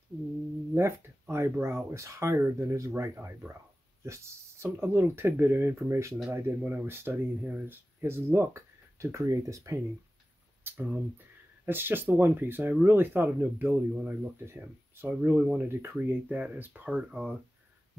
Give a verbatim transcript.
left eyebrow is higher than his right eyebrow. Just some a little tidbit of information that I did when I was studying his, his look to create this painting. Um, that's just the one piece. And I really thought of nobility when I looked at him. So I really wanted to create that as part of